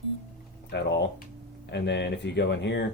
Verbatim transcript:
at all. And then if you go in here,